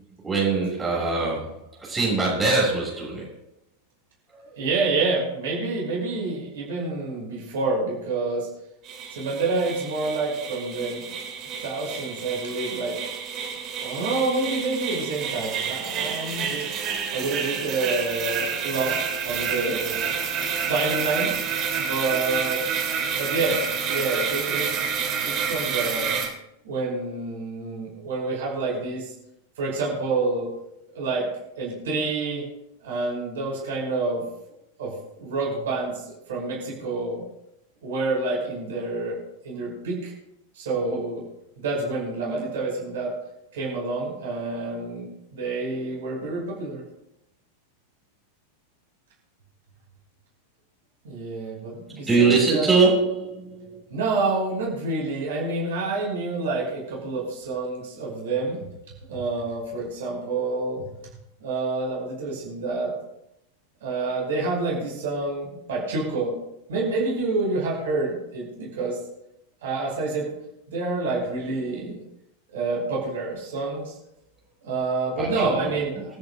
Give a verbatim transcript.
when uh, seen by Dennis was doing it. Yeah, yeah, maybe maybe even before because Cementera it's more like from the thousands, I believe. Like, oh no, maybe maybe at the same time. I- I'm just a little bit uh, lost on the timeline, but but yeah, yeah, it, it's it's from the when when we have like this, for example, like El Tri and those kind of of rock bands from Mexico were like in their in their peak. So that's when La Maldita Vecindad came along, and they were very popular. Yeah, but Do you besides listen to that, him? no, not really. I mean, I knew like a couple of songs of them. Uh, for example, uh, La Maldita Vecindad. Uh, they have like this song Pachuco. Maybe, maybe you you have heard it because, uh, as I said, they are like really uh, popular songs. Uh, but no, I Pachuco. mean,